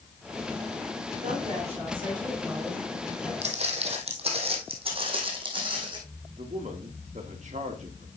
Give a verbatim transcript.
The woman felt a charge in her